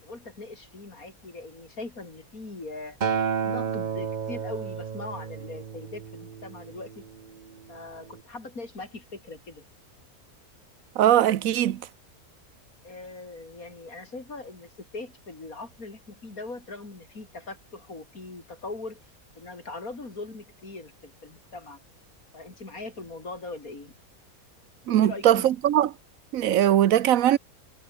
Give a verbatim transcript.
قلت اتناقش فيه معاكي لاني شايفه ان في نقد كتير قوي بسمعه عن السيدات في المجتمع دلوقتي، فكنت حابه اتناقش معاكي في فكره كده. اه اكيد. آه، يعني انا شايفه ان الستات في العصر اللي احنا فيه دوت، رغم ان فيه تفتح وفيه تطور، انها بيتعرضوا لظلم كتير في في المجتمع. فانت معايا في الموضوع ده ولا ايه؟ ايه رايك فيه؟ متفقة. آه، وده كمان